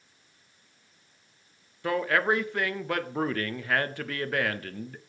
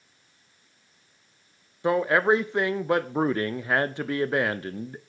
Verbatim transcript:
So everything but brooding had to be abandoned,